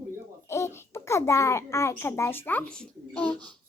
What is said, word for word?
E, bu kadar arkadaşlar. E,